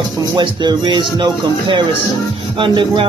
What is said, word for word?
From West there is no comparison. Underground